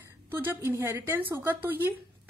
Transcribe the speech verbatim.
तो जब इनहेरिटेंस होगा तो ये